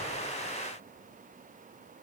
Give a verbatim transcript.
(no speech)